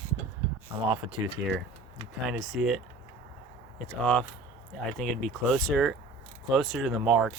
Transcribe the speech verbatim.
I'm off a tooth here. You kind of see it. It's off. I think it'd be closer, closer to the mark